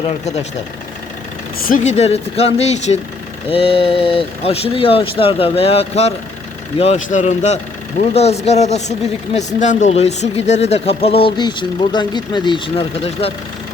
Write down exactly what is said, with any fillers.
Arkadaşlar, su gideri tıkandığı için e, aşırı yağışlarda veya kar yağışlarında burada ızgarada su birikmesinden dolayı su gideri de kapalı olduğu için, buradan gitmediği için arkadaşlar